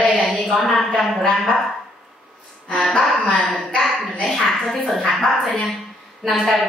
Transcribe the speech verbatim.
Đây là Nhi có năm trăm gram bắp. À, bắp mà mình cắt mình lấy hạt cho cái phần hạt bắp thôi nha. năm trăm